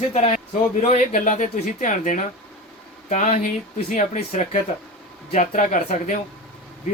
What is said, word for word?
ਇਸੇ ਤਰ੍ਹਾਂ ਸੋ ਵੀਰੋ ਇਹ ਗੱਲਾਂ ਤੇ ਤੁਸੀਂ ਧਿਆਨ ਦੇਣਾ, ਤਾਂ ਹੀ ਤੁਸੀਂ ਆਪਣੀ ਸੁਰੱਖਿਅਤ ਯਾਤਰਾ ਕਰ ਸਕਦੇ ਹੋ।